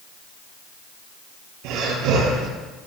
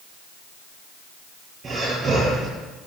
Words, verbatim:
(no speech)